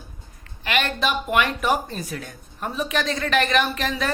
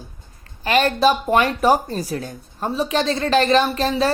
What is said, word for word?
At the point of incidence. हम लोग क्या देख रहे हैं डायग्राम के अंदर,